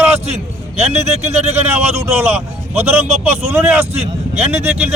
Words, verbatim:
असतील यांनी देखील त्या ठिकाणी आवाज उठवला. बजरंग बाप्पा सोनवणे असतील यांनी देखील